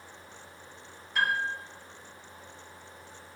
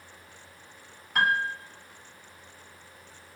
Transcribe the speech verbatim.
(no speech)